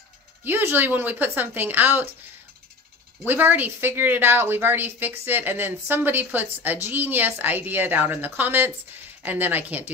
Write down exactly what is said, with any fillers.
Usually when we put something out, we've already figured it out, we've already fixed it, and then somebody puts a genius idea down in the comments, and then I can't do